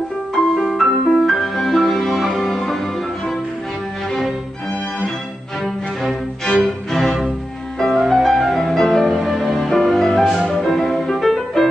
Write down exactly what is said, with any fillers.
(no speech)